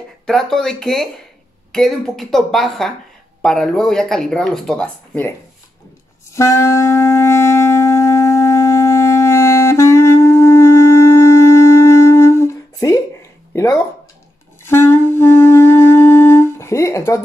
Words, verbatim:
trato de que quede un poquito baja para luego ya calibrarlos todas. Miren. ¿Sí? Y luego. ¿Sí? Entonces